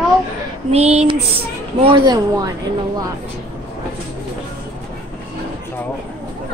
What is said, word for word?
means more than one and a lot.